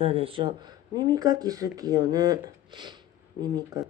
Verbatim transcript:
でしょ。耳かき好きよね。耳かき。